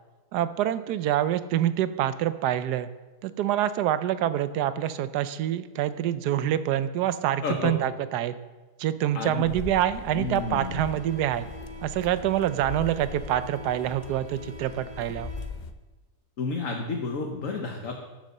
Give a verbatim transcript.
अ, परंतु ज्यावेळेस तुम्ही ते पात्र पाहिलं, तर तुम्हाला असं वाटलं का बरं ते आपल्या स्वतःशी काहीतरी जोडलेपण किंवा हं, सारखेपण हं. दाखवत आहेत, जे आणि तुमच्यामध्ये बी आहे आणि त्या हं. पात्रामध्ये बी आहे. असं काय तुम्हाला जाणवलं का ते पात्र पाहिल्यावर किंवा तो चित्रपट पाहिल्यावर? तुम्ही अगदी बरोबर धागा